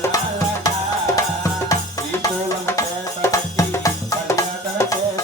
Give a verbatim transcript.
(no speech)